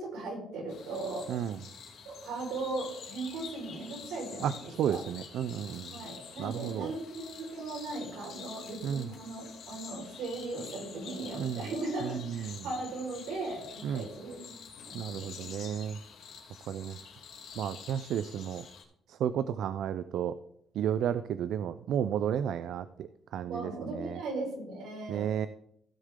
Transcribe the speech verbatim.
入ってると、うん、カードを変更するのめんどくさいじゃないですか。あ、そうですね。うんうん。はい、なるほど。何でもないカードを別に、うん、あのあの不正利用されてもいいやみたいな、うん、カードで、うん、なるほどね。わかります。まあキャッシュレスもそういうこと考えるといろいろあるけど、でももう戻れないなって感じですね。戻れないですね。ね。